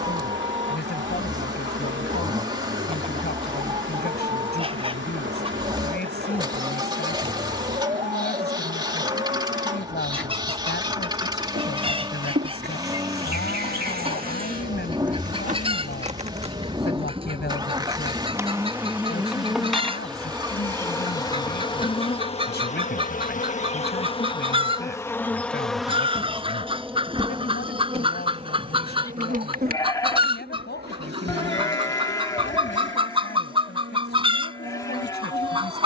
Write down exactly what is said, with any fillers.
It is emphatically against moving forward in conjunction, conjunction with Jupiter and Venus. You may have seen it in many skyscrapers. You are interested in this particular company of lounges. Is that what you would like a direct discussion? Ah, I remember everything now, said Machiavelli with a shrug. Your company, yes, it's been making business engagements. The Sorrento guy, he's very quickly in his bed. Tell him to look for him. Then you wanted to pull out of the relation commitment. I never thought of making the move. I may go south, but it's always a fortune.